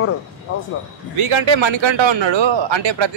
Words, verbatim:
week అంటే మణికంఠ ఉన్నాడు అంటే ప్రతి